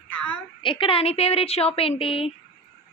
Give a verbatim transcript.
ఎక్కడ నీ favourite shop ఏంటి?